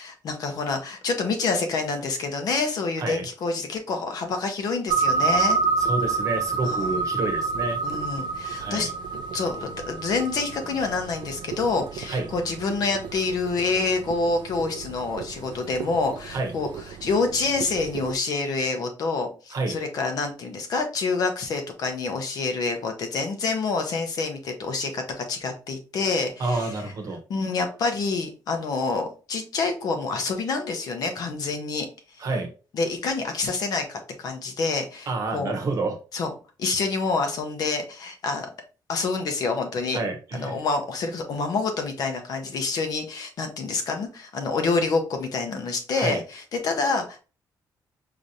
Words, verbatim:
なんかほら、ちょっと未知な世界なんですけどね、そういう電気はい。工事って結構幅が広いんですよね。そうですね。すごく広いですね。うん。はい。私、そう、全然比較にはなんないんですけど、はい。こう自分のやっている英語教室の仕事でも、はい。こう幼稚園生に教える英語と、はい。それからなんていうんですか、中学生とかに教える英語って全然もう先生見てると教え方が違っていて、ああ、なるほど。うん、やっぱり、あの、ちっちゃい子はもう遊びなんですよね、完全に。はい。で、いかに飽きさせないかって感じで、ああ、なるこう、ほど。そう、一緒にもう遊んで、あ、遊ぶんですよ、本当に。はい。あの、おま、それこそおままごとみたいな感じで一緒に、なんていうんですかね、あの、お料理ごっこみたいなのして、はい。で、ただ、